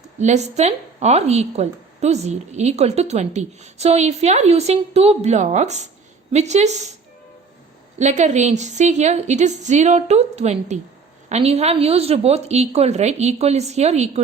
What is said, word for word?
less than or equal to zero, equal to twenty. So if you are using two blocks which is like a range, see here it is zero to twenty and you have used both equal, right? Equal is here, equal